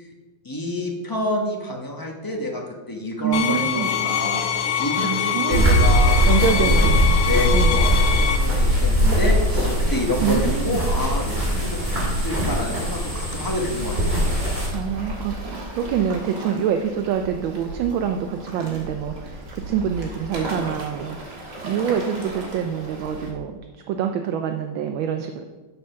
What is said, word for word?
이 편이 방영할 때 내가 그때 이걸 한번 했었구나. 이 편집 때 내가 연결되는 네, 그때 이런 걸 했고 아, 하게 된 것 같아요. 그렇겠네요. 대충 이 에피소드 할 때 누구 친구랑도 같이 봤는데 뭐 그 친구는 좀 잘 사나 이 에피소드 때는 내가 어디 뭐 고등학교 들어갔는데 뭐 이런 식으로